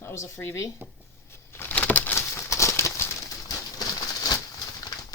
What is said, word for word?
That was a freebie.